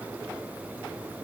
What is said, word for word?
(no speech)